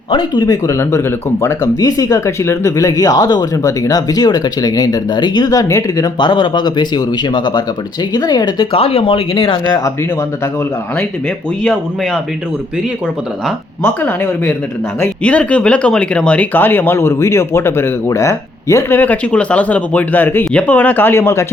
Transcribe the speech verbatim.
அனைத்து உரிமை குரல் நண்பர்களுக்கும் வணக்கம். விசிக கட்சியிலிருந்து விலகி ஆதவ் அர்ஜுன் பார்த்தீங்கன்னா விஜயோட கட்சியில் இணைந்திருந்தார். இதுதான் நேற்று தினம் பரபரப்பாக பேசிய ஒரு விஷயமாக பார்க்கப்படுச்சு. இதனை அடுத்து காளியம்மாளும் இணைறாங்க அப்படின்னு வந்த தகவல்கள் அனைத்துமே பொய்யா உண்மையா அப்படின்ற ஒரு பெரிய குழப்பத்துல தான் மக்கள் அனைவருமே இருந்துட்டு இருந்தாங்க. இதற்கு விளக்கம் அளிக்கிற மாதிரி காளியம்மாள் ஒரு வீடியோ போட்ட பிறகு கூட ஏற்கனவே கட்சிக்குள்ள சலசலப்பு போயிட்டு தான் இருக்கு. எப்ப வேணா காளியம்மாள் கட்சி